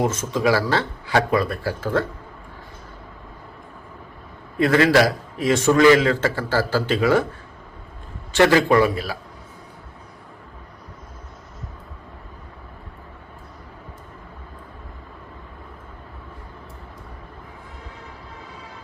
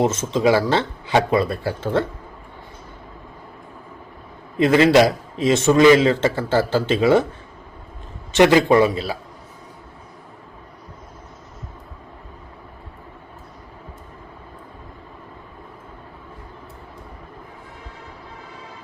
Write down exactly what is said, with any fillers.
ಮೂರು ಸುತ್ತುಗಳನ್ನು ಹಾಕ್ಕೊಳ್ಬೇಕಾಗ್ತದೆ. ಇದರಿಂದ ಈ ಸುರುಳಿಯಲ್ಲಿರ್ತಕ್ಕಂಥ ತಂತಿಗಳು ಚದುರಿಕೊಳ್ಳೋಂಗಿಲ್ಲ.